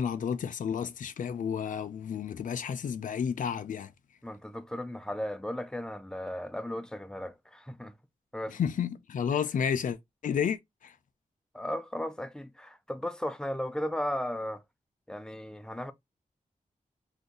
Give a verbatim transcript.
العضلات يحصل لها استشفاء و- وما تبقاش حاسس بأي تعب يعني. ما انت دكتور ابن حلال، بقول لك إيه، انا ال- الابل واتش هجيبها لك. ودي. خلاص ماشي. ايه ده ايه؟ اه خلاص اكيد. طب بص، واحنا لو كده بقى يعني هنعمل